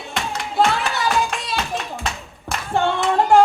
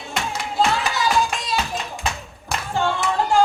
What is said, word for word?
(no speech)